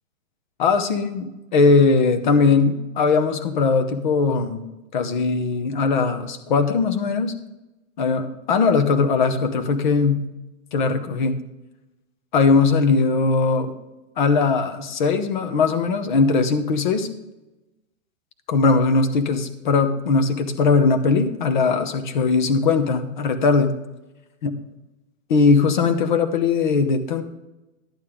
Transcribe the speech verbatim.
Ah, sí, eh, también habíamos comprado tipo casi a las cuatro más o menos. Ah, ah, no, a las cuatro, a las cuatro fue que, que la recogí. Habíamos salido a las seis más, más o menos, entre cinco y seis. Compramos unos tickets para, unos tickets para ver una peli a las ocho y cincuenta, a retarde. Y justamente fue la peli de, de Tom.